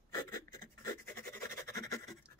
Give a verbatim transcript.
(no speech)